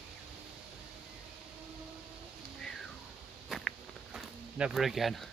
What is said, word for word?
Never again.